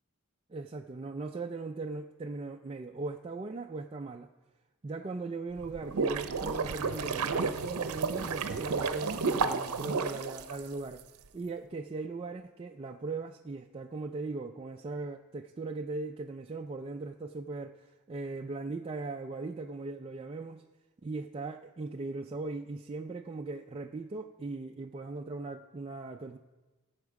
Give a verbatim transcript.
Exacto, no, no se va a tener un terno- término medio, o está buena o está mala. Ya cuando yo veo un lugar que está dependiendo de todos los ingredientes, yo la pruebo y creo que vaya, vaya al lugar. Y eh, que si hay lugares que la pruebas y está, como te digo, con esa textura que te, que te menciono, por dentro está súper eh, blandita, aguadita, como ya- lo llamemos, y está increíble el sabor. Y, y siempre como que repito y, y puedo encontrar una, una